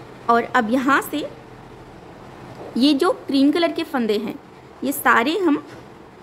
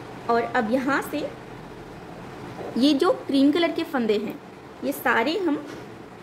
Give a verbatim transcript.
और अब यहाँ से ये जो क्रीम कलर के फंदे हैं ये सारे हम